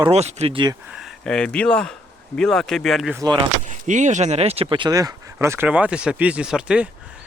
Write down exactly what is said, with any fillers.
розпліді біла, біла Кебі альбіфлора. І вже нарешті почали розкриватися пізні сорти.